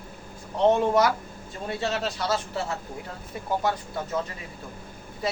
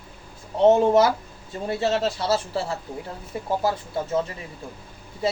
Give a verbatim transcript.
all over, যেমন এই জায়গাটা সাদা সুতা থাকতো, এটা হচ্ছে কপার সুতা জর্জেটের ভিতর, কিন্তু